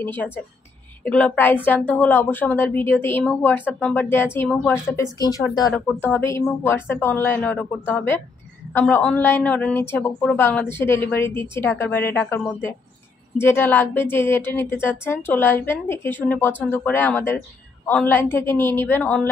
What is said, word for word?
জিনিস আছে। এগুলো প্রাইস জানতে হলে অবশ্যই আমাদের ভিডিওতে ইমো হোয়াটসঅ্যাপ নাম্বার দেওয়া আছে, ইমো হোয়াটসঅ্যাপে স্ক্রিনশট দিয়ে অর্ডার করতে হবে, ইমো হোয়াটসঅ্যাপে অনলাইনে অর্ডার করতে হবে। আমরা অনলাইনে অর্ডার নিচ্ছি এবং পুরো বাংলাদেশে ডেলিভারি দিচ্ছি, ঢাকার বাইরে ঢাকার মধ্যে। যেটা লাগবে, যে যেটা নিতে চাচ্ছেন চলে আসবেন, দেখে শুনে পছন্দ করে আমাদের অনলাইন থেকে নিয়ে নেবেন। অনলাইন